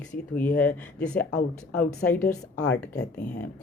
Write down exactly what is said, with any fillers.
विकसित हुई है जिसे आउट आउटसाइडर्स आर्ट कहते हैं।